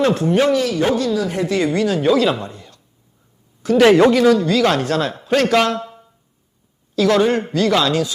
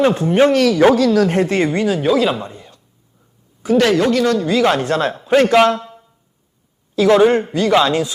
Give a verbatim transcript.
분명히 여기 있는 헤드의 위는 여기란 말이에요. 근데 여기는 위가 아니잖아요. 그러니까 이거를 위가 아닌